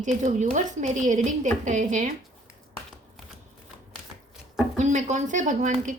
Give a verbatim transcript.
जो व्यूअर्स मेरी ये रीडिंग देख रहे हैं उनमें कौन से भगवान की